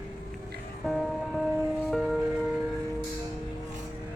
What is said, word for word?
(no speech)